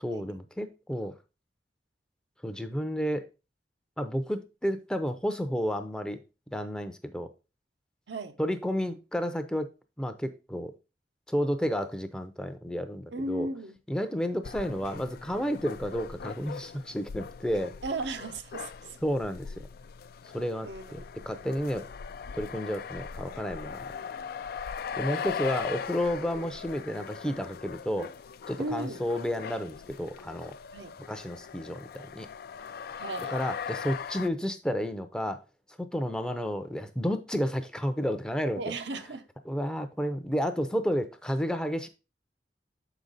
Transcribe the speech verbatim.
そう、でも結構、そう、自分で、ま、僕って多分干す方はあんまりやんないんすけど、はい。取り込みから先は、ま、結構ちょうど手が空く時間帯なんでやるんだうけど、ーん。意外とめんどくさいのは、まず乾いてるかどうか確認しなくちゃいけなくて。ああ、そうそうそう。そうなんですよ。それがあって、で、勝手にね、取り込んじゃうとね、乾かないな。で、もう一つはお風呂場も閉めてなんかヒーターかけると、ちょっと乾うん。燥部屋になるんですけど、あの、はい。昔のスキー場みたいに。はい。だから、じゃ、そっちに移したらいいのか、外のままの、いや、どっちが先乾くだろうって考えるわけね。よ。うわ、これ、で、あと外で風が激し